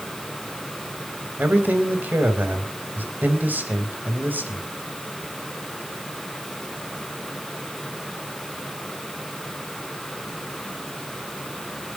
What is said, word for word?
Everything in the caravan was indistinct and listening.